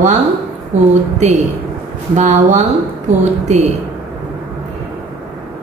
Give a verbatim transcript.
bawang putih, bawang putih.